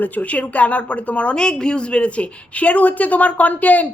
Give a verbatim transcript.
বলেছো শেরুকে আনার পরে তোমার অনেক ভিউজ বেড়েছে। শেরু হচ্ছে তোমার কন্টেন্ট।